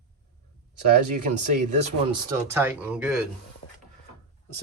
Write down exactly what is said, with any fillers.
So as you can see, this one's still tight and good.